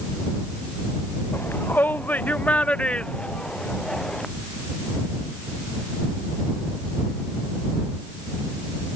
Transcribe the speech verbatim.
Oh, the humanities!